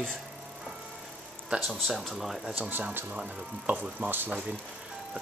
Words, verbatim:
That's on Sound to Light, that's on Sound to Light, never bother with master loading.